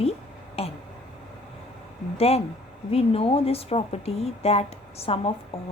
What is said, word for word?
be n. Then we know this property that sum of all